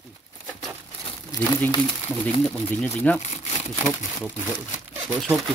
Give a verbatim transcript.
dính dính dính bằng dính được bằng dính là dính lắm. Cái xốp xốp vỡ vỡ xốp